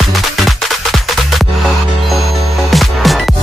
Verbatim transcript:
(no speech)